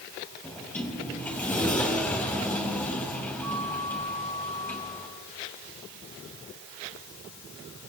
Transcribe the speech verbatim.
(no speech)